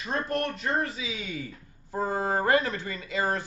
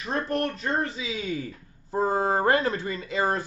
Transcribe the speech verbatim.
Triple jersey for random between Arizona